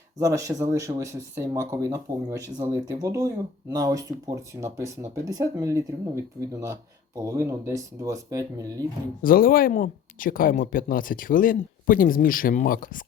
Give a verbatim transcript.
Зараз ще залишилось ось цей маковий наповнювач залити водою. На ось цю порцію написано п'ятдесят мілілітрів, ну відповідно на половину десь двадцять п'ять мілілітрів. Заливаємо, чекаємо п'ятнадцять хвилин, потім змішуємо мак з